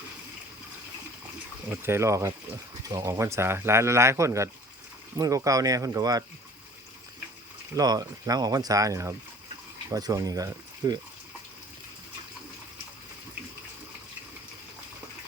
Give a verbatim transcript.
อดใจรอครับช่วงของพรรษาหลายหลายคนกับมือเก่าๆเนี่ยเพิ่นก็ว่ารอหลังออกพรรษาเนี่ยครับว่าช่วงนี้ก็คือ